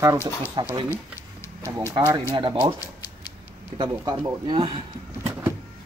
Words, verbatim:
Untuk push shuttle ini kita bongkar, ini ada baut, kita bongkar bautnya.